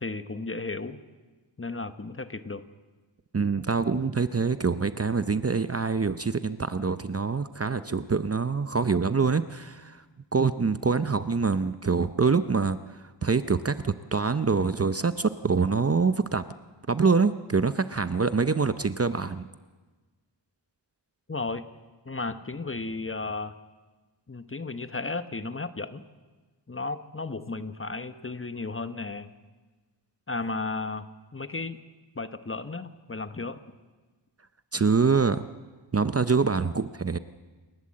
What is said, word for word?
thì cũng dễ hiểu nên là cũng theo kịp được. Ừ, tao cũng thấy thế, kiểu mấy cái mà dính tới a i, kiểu trí tuệ nhân tạo đồ thì nó khá là trừu tượng, nó khó hiểu lắm luôn ấy. Cô cố gắng học nhưng mà kiểu đôi lúc mà thấy kiểu các thuật toán đồ rồi xác suất đồ nó phức tạp lắm luôn ấy, kiểu nó khác hẳn với lại mấy cái môn lập trình cơ bản. Đúng rồi, nhưng mà chính vì ờ, chính vì như thế thì nó mới hấp dẫn, nó nó buộc mình phải tư duy nhiều hơn nè. À mà mấy cái bài tập lớn á mày làm chưa? Chứ nhóm ta chưa có bàn cụ thể.